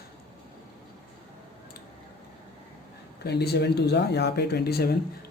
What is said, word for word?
twenty seven to ज़ा यहाँ पे ट्वेंटी सेवन,